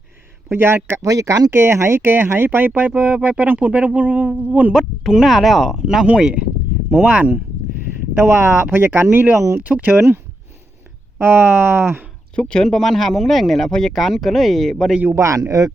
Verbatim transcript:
พยาพยาการแกไหแกไหไปไปไปไปไปทั้งพุ่นไปทั้งวุ่นบดทุ่งหน้าแล้วหน้าห้วยเมื่อวานแต่ว่าพยาการมีเรื่องฉุกเฉินเอ่อฉุกเฉินประมาณห้าโมงแรกนี่แหละพยาการก็เลยบ่ได้อยู่บ้านเออ